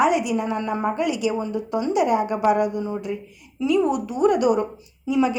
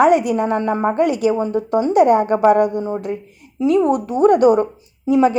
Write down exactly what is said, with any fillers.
ನಾಳೆ ದಿನ ನನ್ನ ಮಗಳಿಗೆ ಒಂದು ತೊಂದರೆ ಆಗಬಾರದು ನೋಡ್ರಿ. ನೀವು ದೂರದವರು, ನಿಮಗೆ